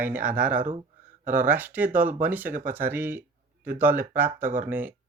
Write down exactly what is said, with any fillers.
चाहिने आधारहरू र राष्ट्रिय दल बनिसके पछाडि त्यो दलले प्राप्त गर्ने